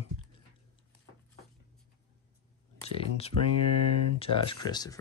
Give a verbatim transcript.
Jaden Springer, Josh Christopher.